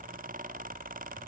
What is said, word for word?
(no speech)